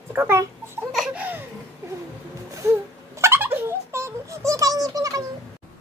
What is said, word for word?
Cooper.